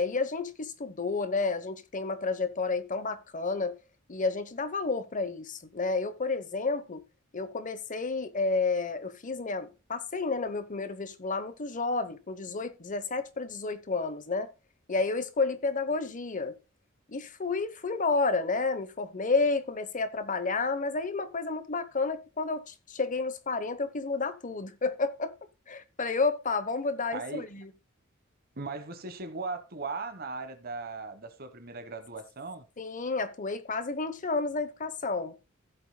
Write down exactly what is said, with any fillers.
E a gente que estudou, né? A gente que tem uma trajetória aí tão bacana e a gente dá valor para isso, né? Eu, por exemplo, eu comecei, é, eu fiz minha, passei, né, no meu primeiro vestibular muito jovem, com dezoito, dezessete para dezoito anos, né? E aí eu escolhi pedagogia. E fui, fui embora, né? Me formei, comecei a trabalhar, mas aí uma coisa muito bacana é que quando eu cheguei nos quarenta eu quis mudar tudo. Falei, opa, vamos mudar isso Aí, aí. mas você chegou a atuar na área da, da sua primeira graduação? Sim, atuei quase vinte anos na educação.